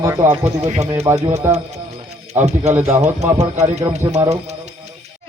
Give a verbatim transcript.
હતો આખો દિવસ અમે બાજુ હતા. આવતીકાલે દાહોદમાં પણ કાર્યક્રમ છે મારો.